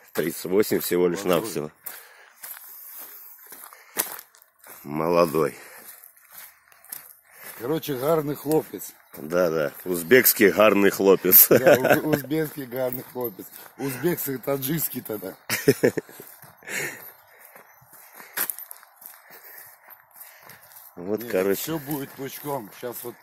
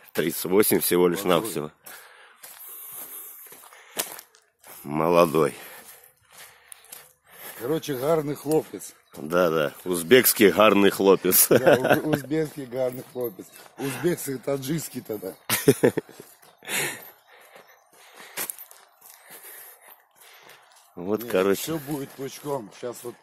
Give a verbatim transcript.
тридцать восемь всего лишь навсего. Молодой. Короче, гарный хлопец. Да, да. Узбекский гарный хлопец. Да, узбекский гарный хлопец. Узбекский, таджикский тогда. Вот, короче. Все будет пучком. Сейчас вот